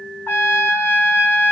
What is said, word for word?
(no speech)